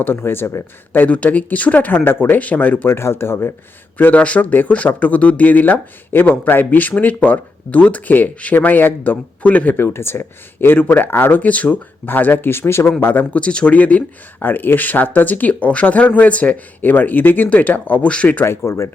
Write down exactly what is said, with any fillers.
পতন হয়ে যাবে, তাই দুধটাকে কিছুটা ঠান্ডা করে সেমাইয়ের উপরে ঢালতে হবে। প্রিয় দর্শক, দেখুন সবটুকু দুধ দিয়ে দিলাম এবং প্রায় বিশ মিনিট পর দুধ খেয়ে সেমাই একদম ফুলে ফেপে উঠেছে। এর উপরে আরও কিছু ভাজা কিশমিশ এবং বাদাম কুচি ছড়িয়ে দিন। আর এর স্বাদটা যে কি অসাধারণ হয়েছে, এবার ঈদে কিন্তু এটা অবশ্যই ট্রাই করবেন।